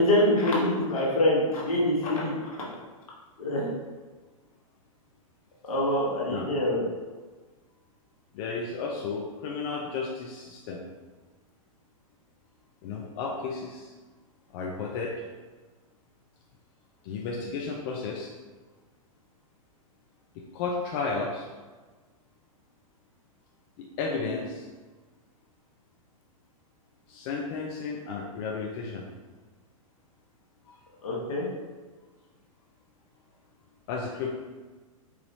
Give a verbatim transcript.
My friend, in the city. Oh, I didn't hear. There is also criminal justice system. You know, how cases are reported, the investigation process, the court trials, the evidence, sentencing and rehabilitation. Okay. That's the